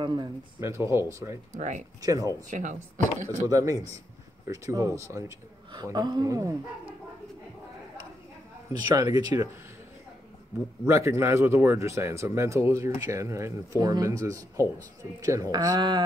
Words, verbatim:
Mental holes, right? Right. Chin holes. Chin holes. That's what that means. There's two oh. holes on your chin. One, oh. one. I'm just trying to get you to recognize what the words are saying. So mental is your chin, right? And foramen mm-hmm. is holes. So chin holes. Uh,